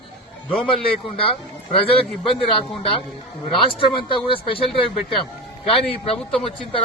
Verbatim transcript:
దోమలు లేకుండా ప్రజలకు ఇబ్బంది రాకుండా రాష్ట్రమంతా కూడా స్పెషల్ డ్రైవ్ పెట్టాం. కానీ ఈ ప్రభుత్వం వచ్చిన తర్వాత